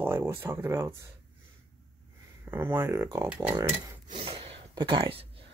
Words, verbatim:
all I was talking about. I don't want to do a golf ball there. But guys,